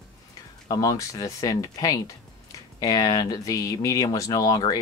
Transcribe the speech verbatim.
amongst the thinned paint, and the medium was no longer